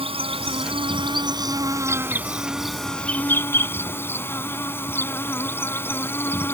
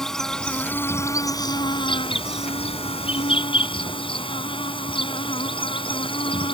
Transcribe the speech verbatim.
(no speech)